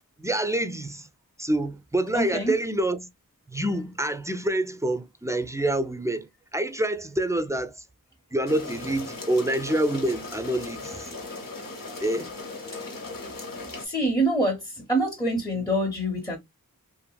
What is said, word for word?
They are ladies. So but now you are Okay. telling us you are different from Nigerian women. Are you trying to tell us that you are not a lady or Nigerian women are not ladies? um See, you know what? I'm not going to indulge you with an